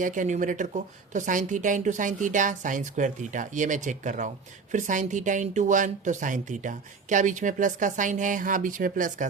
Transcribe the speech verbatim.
क्या न्यूमरेटर को, तो sine theta into sine theta sine square theta, ये मैं चेक कर रहा हूँ। फिर साइन थीटा इंटू वन तो साइन थीटा, क्या बीच में प्लस का साइन है, हाँ बीच में प्लस का